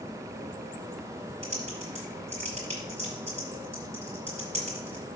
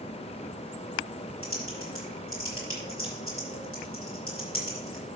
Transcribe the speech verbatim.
(no speech)